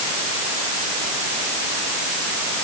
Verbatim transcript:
(no speech)